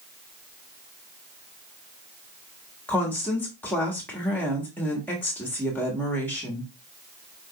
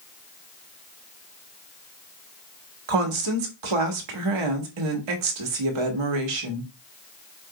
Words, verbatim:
Constance clasped her hands in an ecstasy of admiration.